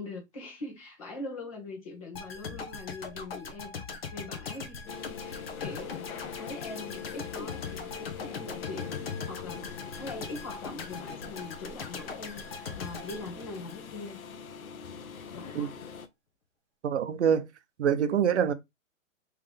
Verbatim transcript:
được cái bạn ấy luôn luôn là người chịu đựng và luôn luôn là người điều trị em, vì bạn ấy kiểu thấy em ít nói, thấy em nói chuyện hoặc là thấy em ít hoạt động thì bạn sẽ chủ động hỏi em à, đi làm cái này làm cái kia. Ừ. Rồi, ok. Vậy thì có nghĩa rằng là